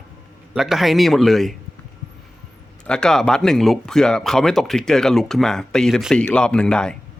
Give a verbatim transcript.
แล้วก็ให้นี่หมดเลยแล้วก็บัสหนึ่งลุกเผื่อเขาไม่ตกทริกเกอร์ก็ลุกขึ้นมาตีสิบสี่อีกรอบหนึ่งได้